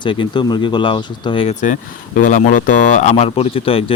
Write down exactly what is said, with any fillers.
কিন্তু মুরগিগুলো অসুস্থ হয়ে গেছে। এগুলা মূলত আমার পরিচিত একজন